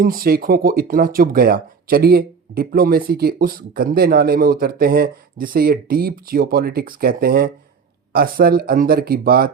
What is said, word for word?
इन शेखों को इतना चुभ गया। चलिए डिप्लोमेसी के उस गंदे नाले में उतरते हैं जिसे ये डीप जियोपॉलिटिक्स कहते हैं। असल अंदर की बात